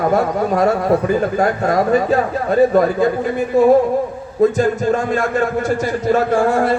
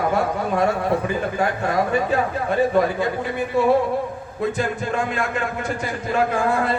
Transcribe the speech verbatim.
बाबा तुम्हारा कपड़े लगता है खराब है क्या? अरे द्वारिकापुरी में तो हो। कोई चंदपुरा में आकर पूछे चंदपुरा कहाँ है?